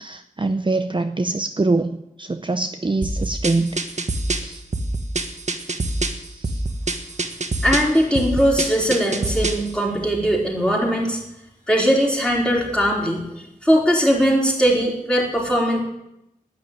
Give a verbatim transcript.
and fair practices grow. So trust is sustained. And it improves resilience in competitive environments. Pressure is handled calmly, focus remains steady where performance